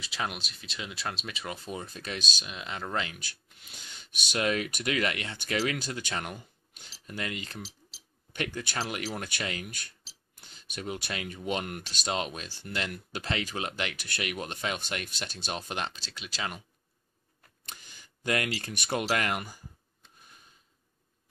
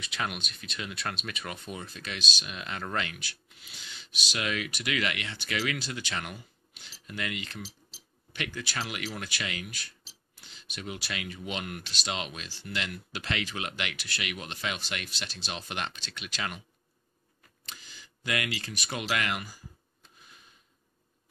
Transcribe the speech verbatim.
channels if you turn the transmitter off or if it goes uh, out of range. So to do that you have to go into the channel, and then you can pick the channel that you want to change. So we'll change one to start with, and then the page will update to show you what the failsafe settings are for that particular channel. Then you can scroll down